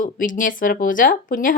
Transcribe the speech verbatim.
విఘ్నేశ్వర పూజ పుణ్య